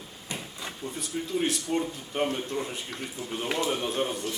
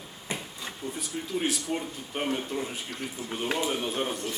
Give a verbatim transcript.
По фізкультурі і спорту там ми трошечки щось побудували, але зараз готові.